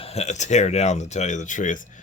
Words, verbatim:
tear down, to tell you the truth.